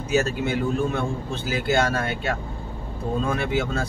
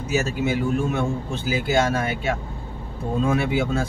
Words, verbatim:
दिया था कि मैं लुलु में हूँ, कुछ लेके आना है क्या, तो उन्होंने भी अपना